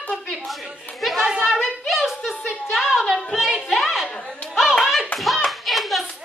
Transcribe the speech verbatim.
the victory because I refuse to sit down and play dead. Oh, I talk in the